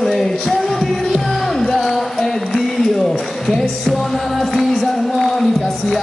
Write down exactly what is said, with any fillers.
Il cielo d'Irlanda è Dio che suona la fisarmonica, si